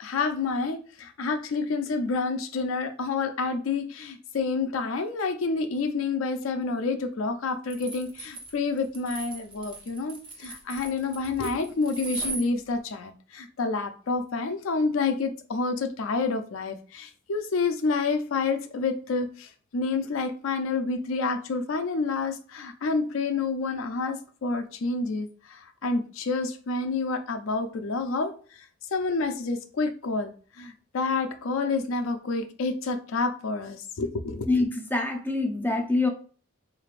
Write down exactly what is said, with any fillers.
have my, actually you can say, brunch dinner all at the same time, like in the evening by seven or eight o'clock after getting free with my work, you know. And you know, by night motivation leaves the chat, the laptop, and sounds like it's also tired of life. You saves live files with uh, names like final v three, actual, final, last, and pray no one asks for changes. And just when you are about to log out, someone messages quick call. That call is never quick, it's a trap for us. Exactly, exactly.